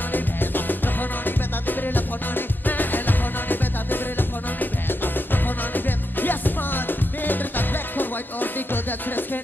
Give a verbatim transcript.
Yes man, me entre tan black or white or the girl that's